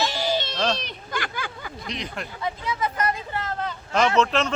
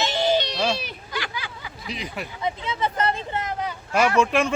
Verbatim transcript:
ਹਾਂ ਠੀਕ ਹੈ। ਅੱਧੀਆਂ ਬੱਸਾਂ ਵੀ ਖਰਾਬ ਆ। ਹਾਂ ਵੋਟਾਂ